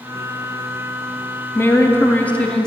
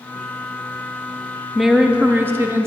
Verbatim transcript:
Mary perused it in